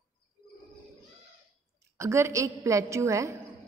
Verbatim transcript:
अगर एक प्लेट्यू है